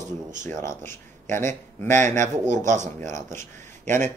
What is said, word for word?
duyğusu yaradır. Yəni, mənəvi orqazm yaradır. Yəni,